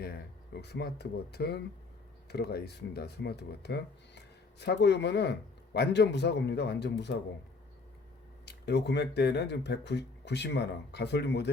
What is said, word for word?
예, 스마트 버튼 들어가 있습니다. 스마트 버튼. 사고 유무는 완전 무사고입니다. 완전 무사고. 요 금액대는 지금 백구십만 원. 가솔린 모델